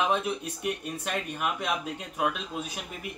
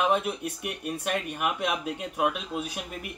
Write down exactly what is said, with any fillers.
जो इसके इनसाइड यहाँ पे आप देखें थ्रॉटल पोजीशन पे भी